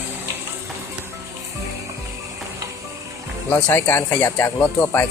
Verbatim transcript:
เราใช้การขยับจากรถทั่วไป